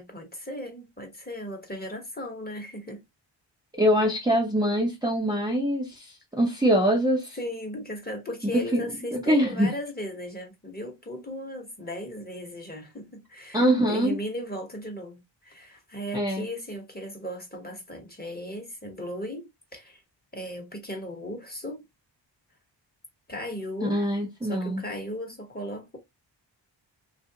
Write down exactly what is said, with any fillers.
Pode ser, pode ser outra geração, né? Eu acho que as mães estão mais ansiosas Sim, do que as crianças, porque do eles que, do que... assistem várias vezes, né? Já viu tudo umas dez vezes já. Aham, Termina e volta de novo. Aí é. aqui, assim, o que eles gostam bastante é esse, é Bluey, é o Pequeno Urso, Caiu. Ah, esse Só que o não. Caiu eu só coloco